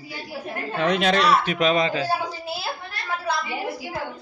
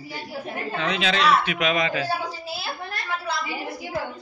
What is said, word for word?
Kami nyari di bawah deh.